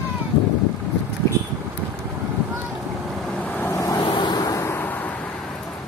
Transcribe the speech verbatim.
(no speech)